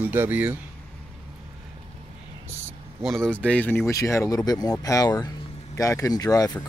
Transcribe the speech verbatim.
B M W. It's one of those days when you wish you had a little bit more power. Guy couldn't drive for